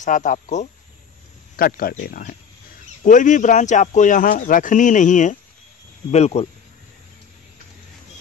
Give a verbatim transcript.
साथ आपको कट कर देना है। कोई भी ब्रांच आपको यहाँ रखनी नहीं है बिल्कुल।